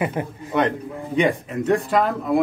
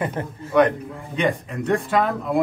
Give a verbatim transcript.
All right. Yes, and this time I want